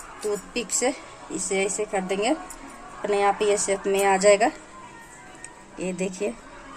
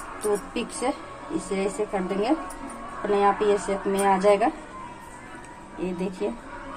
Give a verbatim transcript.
Toothpick से इसे ऐसे कर देंगे, अपने आप ये शेप में आ जाएगा। ये देखिए।